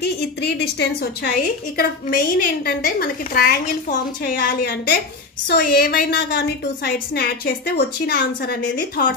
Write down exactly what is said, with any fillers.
ఈ three distance వచ్చాయి. ఇక్కడ మెయిన్ ఏంటంటే మనకి ట్రయాంగిల్ ఫామ్ చేయాలి అంటే సో ఏవైనా కానీ టూ సైడ్స్ని యాడ్ చేస్తే వచ్చిన ఆన్సర్ అనేది థర్డ్